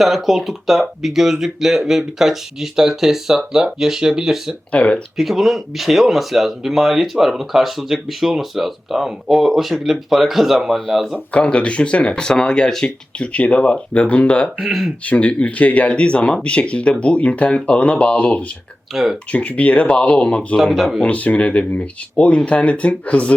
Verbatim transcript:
Bir tane koltukta bir gözlükle ve birkaç dijital tesisatla yaşayabilirsin. Evet. Peki bunun bir şeyi olması lazım. Bir maliyeti var. Bunu karşılayacak bir şey olması lazım. Tamam mı? O, o şekilde bir para kazanman lazım. Kanka düşünsene. Sanal gerçeklik Türkiye'de var. Ve bunda şimdi ülkeye geldiği zaman bir şekilde bu internet ağına bağlı olacak. Evet. Çünkü bir yere bağlı olmak zorunda. Tabii, tabii. Onu simüle edebilmek için. O internetin hızı